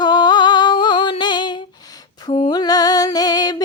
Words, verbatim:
फूलले